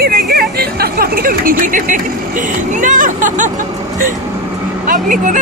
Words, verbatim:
আমাকে মেরে না আপনি কোথায়